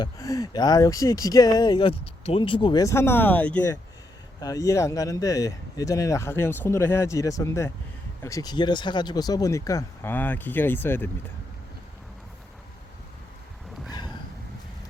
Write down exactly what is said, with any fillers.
야, 역시 기계 이거 돈 주고 왜 사나 이게 아, 이해가 안 가는데, 예전에는 아, 그냥 손으로 해야지 이랬었는데 역시 기계를 사가지고 써보니까 아, 기계가 있어야 됩니다.